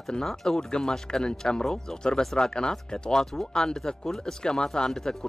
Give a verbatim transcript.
እና እሁድ ግማሽ ቀንን ጨምሮ ዘውትር በስራ ቀናት ከጠዋቱ አንድ ተኩል እስከ ማታ አንድ ተኩል